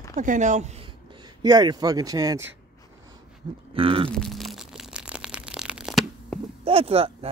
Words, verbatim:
Okay, now, you had your fucking chance. That's a...